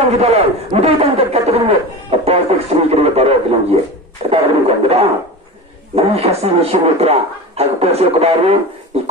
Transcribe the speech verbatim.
kita lain, mudah kita kata dulu, apa seksi kita baru bilang dia, kata dulu kan, dah, nanti kasih misi mutra, aku pergi ke baru.